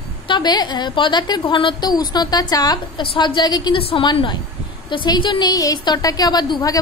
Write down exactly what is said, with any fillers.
তবে পদার্থের ঘনত্ব, উষ্ণতা, চাপ সব জায়গায় কিন্তু সমান নয়। তো সেই জন্যই এই স্তরটাকে আবার দুভাগে